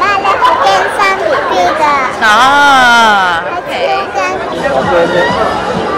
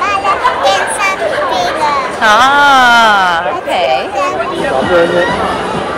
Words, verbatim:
电商里面的。啊 ，OK。